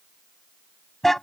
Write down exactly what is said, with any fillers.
(no speech)